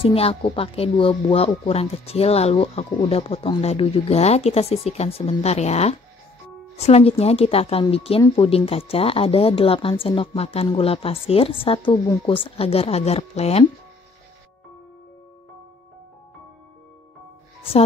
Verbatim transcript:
Sini aku pakai dua buah ukuran kecil, lalu aku udah potong dadu juga. Kita sisihkan sebentar ya. Selanjutnya kita akan bikin puding kaca. Ada delapan sendok makan gula pasir, satu bungkus agar-agar plain,